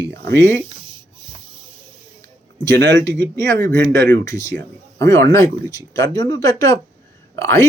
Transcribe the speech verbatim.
আমি general ticket নিয়ে আমি ভেন্ডারে উঠেছি, আমি আমি অন্যায় করেছি, তার জন্য তো একটা আইন